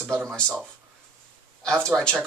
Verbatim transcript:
to better myself. After I check